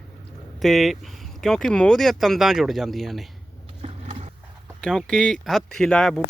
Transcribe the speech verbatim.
ਤੇ ਕਿਉਂਕਿ ਮੋਹ ਦੀਆਂ ਤੰਦਾਂ ਜੁੜ ਜਾਂਦੀਆਂ ਨੇ, ਕਿਉਂਕਿ ਹੱਥੀ ਲਾਇਆ ਬੂਟਾ